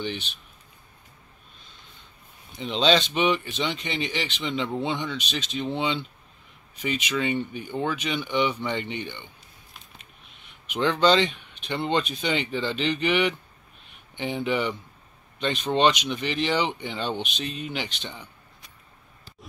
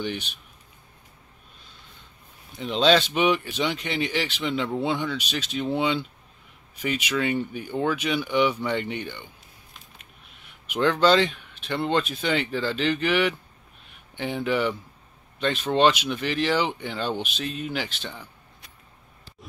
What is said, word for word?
These. And the last book is Uncanny X-Men number one hundred sixty-one, featuring the origin of Magneto. So everybody, tell me what you think. Did I do good? And uh, thanks for watching the video, and I will see you next time.